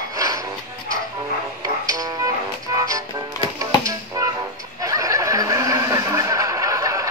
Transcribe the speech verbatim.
(no speech)